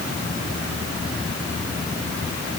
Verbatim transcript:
(no speech)